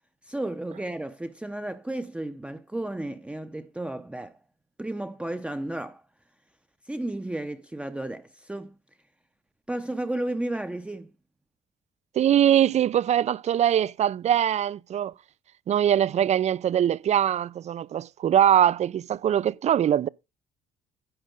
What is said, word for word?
Solo che ero affezionata a questo di balcone e ho detto, vabbè, prima o poi ci andrò. Significa che ci vado adesso. Posso fare quello che mi pare, sì. Sì, sì, puoi fare tanto lei sta dentro, non gliene frega niente delle piante, sono trascurate, chissà quello che trovi là dentro.